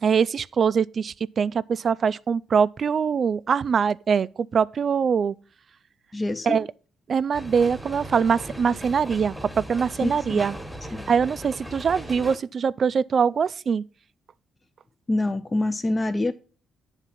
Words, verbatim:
É esses closets que tem que a pessoa faz com o próprio armário, é, com o próprio Gesso? é, é madeira, como eu falo, marce- marcenaria, com a própria Sim, sim, marcenaria. sim. Aí eu não sei se tu já viu ou se tu já projetou algo assim. Não, com marcenaria.